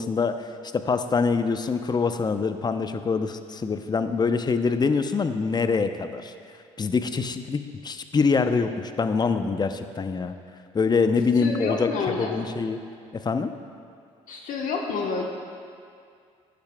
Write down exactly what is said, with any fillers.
Aslında işte pastaneye gidiyorsun, kruvasanıdır, pande çikolatasıdır falan böyle şeyleri deniyorsun da nereye kadar? Bizdeki çeşitlilik hiçbir yerde yokmuş. Ben onu anladım gerçekten ya. Böyle ne bileyim Süt yok olacak mu? kebabın şeyi. Efendim? Süt yok mu?